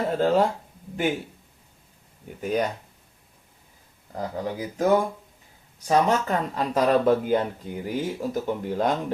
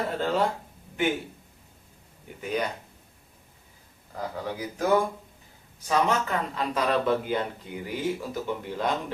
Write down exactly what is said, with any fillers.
adalah B, gitu ya. Nah, kalau gitu samakan antara bagian kiri untuk pembilang